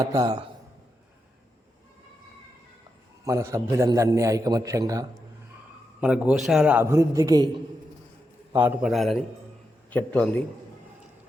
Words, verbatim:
తర్వాత మన సభ్యులందరినీ ఐకమత్యంగా మన గోశాల అభివృద్ధికి పాటుపడాలని చెప్తోంది.